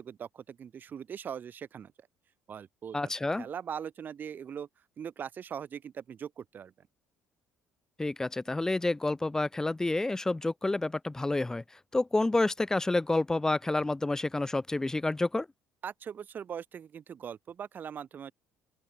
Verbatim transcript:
দক্ষতা কিন্তু শুরুতেই সহজে শেখানো যায়। গল্প, তারপর আচ্ছা, খেলা বা আলোচনা দিয়ে এগুলো কিন্তু ক্লাসে সহজেই কিন্তু আপনি যোগ করতে পারবেন। ঠিক আছে। তাহলে এই যে গল্প বা খেলা দিয়ে এসব যোগ করলে ব্যাপারটা ভালোই হয়। তো কোন বয়স থেকে আসলে গল্প বা খেলার মাধ্যমে শেখানো সবচেয়ে বেশি কার্যকর? পাঁচ ছয় বছর বয়স থেকে কিন্তু গল্প বা খেলার মাধ্যমে